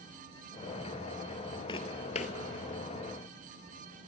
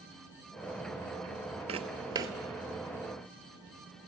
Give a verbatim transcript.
(no speech)